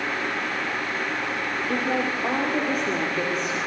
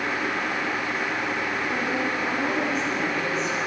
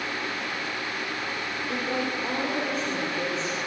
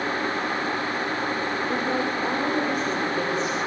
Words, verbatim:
And then all of a sudden, it was